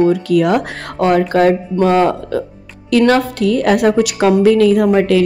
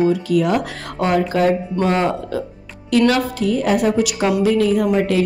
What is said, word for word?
और किया और कट इनफ थी, ऐसा कुछ कम भी नहीं था मटेरियल